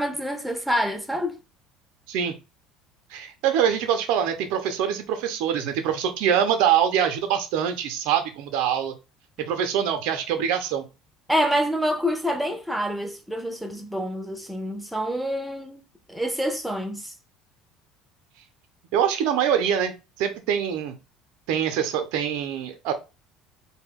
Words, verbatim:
desnecessária, sabe? Sim. É, a gente gosta de falar, né? Tem professores e professores, né? Tem professor que ama dar aula e ajuda bastante, sabe como dar aula. Tem professor não, que acha que é obrigação. É, mas no meu curso é bem raro esses professores bons, assim, são exceções. Eu acho que na maioria, né? Sempre tem, tem exceção, tem